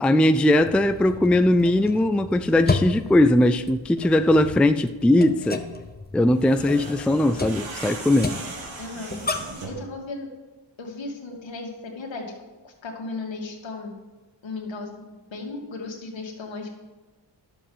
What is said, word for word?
A minha dieta é para eu comer no mínimo uma quantidade X de coisa, mas o que tiver pela frente, pizza, eu não tenho essa restrição não, sabe? Eu saio comendo. Aham. Eu tava vendo, eu vi assim na internet, isso é verdade, ficar comendo Neston, um mingau bem grosso de Neston, acho